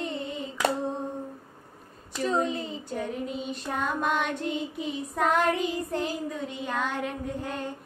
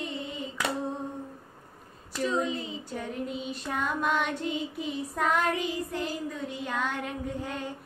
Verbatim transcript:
को। चोली चरणी श्यामा जी की, साड़ी सेंदुरिया रंग है।